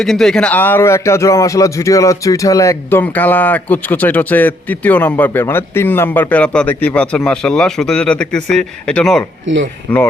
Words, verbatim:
কিন্তু এখানে আরো একটা জোড়া মাশাআল্লাহ ঝুটিওয়ালা চুইঠালা একদম কালা কুচকুচে, এটা হচ্ছে তৃতীয় নাম্বার পেয়ার, মানে তিন নাম্বার পেয়ার আপনারা দেখতেই পাচ্ছেন মাশাআল্লাহ। শুধু যেটা দেখতেছি এটা নর নর